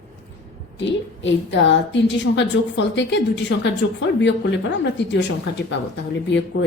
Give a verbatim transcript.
এই তিনটি সংখ্যার যোগফল থেকে দুটি সংখ্যার যোগফল বিয়োগ করলে পরে আমরা তৃতীয় সংখ্যাটি পাবো। তাহলে বিয়োগ করে